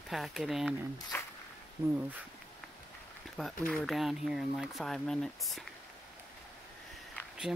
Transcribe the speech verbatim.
pack it in and move. But we were down here in like five minutes.